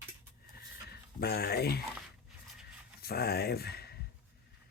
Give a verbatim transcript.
by five